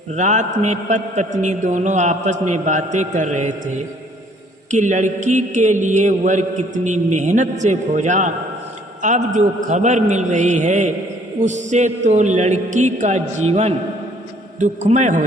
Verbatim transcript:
रात में पति पत्नी दोनों आपस में बातें कर रहे थे कि लड़की के लिए वर कितनी मेहनत से खोजा। अब जो खबर मिल रही है उससे तो लड़की का जीवन दुखमय हो